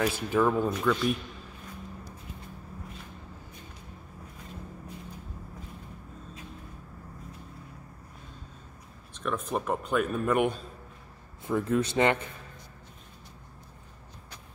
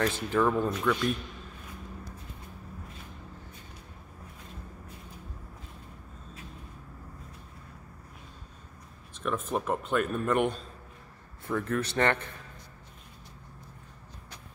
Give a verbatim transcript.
Nice and durable and grippy. It's got a flip-up plate in the middle for a gooseneck.